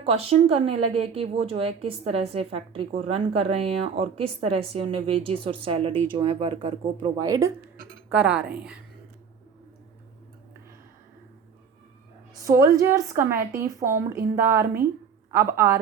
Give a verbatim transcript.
Question करने लगे कि वो जो है किस तरह से फैक्ट्री को रन कर रहे हैं और किस तरह से उन्हें वेजेस और सैलरी जो है वर्कर को प्रोवाइड करा रहे हैं। Soldiers committee formed in the army. अब आर्मी